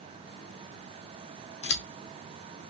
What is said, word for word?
(no speech)